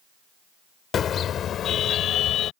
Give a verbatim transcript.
(no speech)